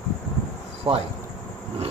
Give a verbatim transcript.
five.